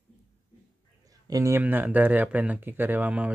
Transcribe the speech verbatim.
એ નિયમના આધારે આપણે નક્કી કરવામાં આવે